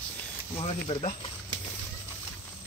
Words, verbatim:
Vamos a ver si es verdad.